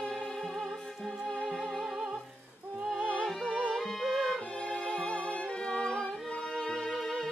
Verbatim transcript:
(no speech)